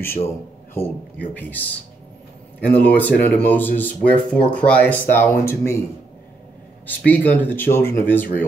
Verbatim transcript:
you shall hold your peace. And the Lord said unto Moses, Wherefore criest thou unto me? Speak unto the children of Israel,